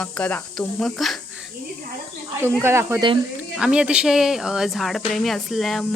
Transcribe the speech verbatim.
तुमका दा तुमका तुमका दाखवते. आम्ही अतिशय झाडप्रेमी असल्या